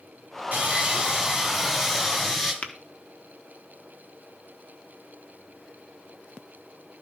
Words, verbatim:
(no speech)